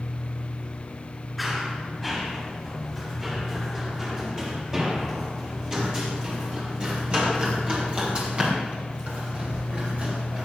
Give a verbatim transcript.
(no speech)